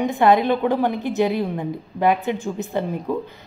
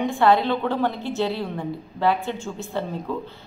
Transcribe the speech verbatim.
And శారీలో కూడా మనకి జరీ ఉందండి. బ్యాక్ సైడ్ చూపిస్తాను మీకు.